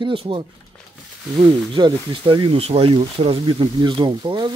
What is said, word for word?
кресло, вы взяли крестовину свою с разбитым гнездом, положили.